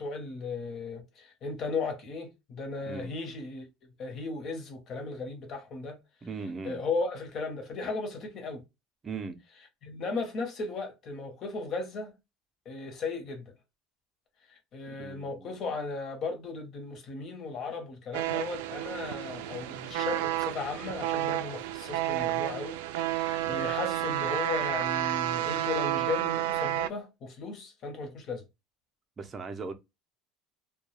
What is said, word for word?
سؤال آه، انت نوعك ايه؟ ده انا امم. هيجي هي واز والكلام الغريب بتاعهم ده. آه، امم. هو وقف الكلام ده، فدي حاجه بسطتني قوي. امم. انما في نفس الوقت موقفه في غزه آه، سيء جدا. آه، موقفه على برضه ضد المسلمين والعرب والكلام دوت انا، او ضد الشرق بصفه عامه، عشان برضه ما خصصت الموضوع قوي. آه، حاسه ان هو يعني انتوا لو مش جاي منكم سبوبه وفلوس فانتوا مالكوش لازمه. بس انا عايز اقول